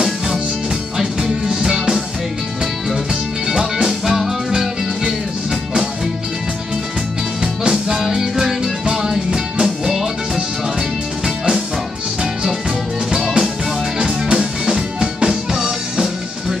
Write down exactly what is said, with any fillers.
must I use some Hayley goods while the farm is survived? Must I drink by the waterside across the pool of wine? Scotland's